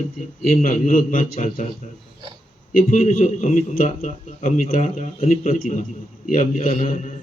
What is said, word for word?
એમના વિરોધમાં ચાલતા હતા. એ ફોઈનો છો અમિતા અમિતા અને પ્રતિમા. એ અમિતાના